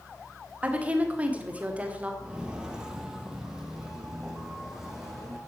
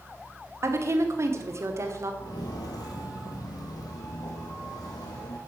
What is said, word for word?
I became acquainted with your death lock.